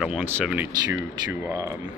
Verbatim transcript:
one seventy-two to um,